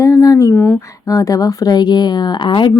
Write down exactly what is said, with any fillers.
ಅದನ್ನು ನೀವು ತವಾ ಫ್ರೈಗೆ ಆ್ಯಡ್